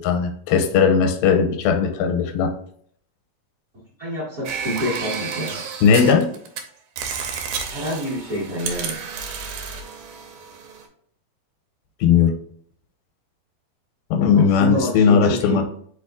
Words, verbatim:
Hani testereli mestereli diken metalli falan. Ben yapsak sıkıntı yaşanmış ya. Neyden? Herhangi bir şeyden yani. Bilmiyorum. Ama mühendisliğini araştırmak